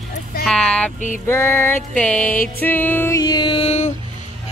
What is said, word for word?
Happy birthday to you.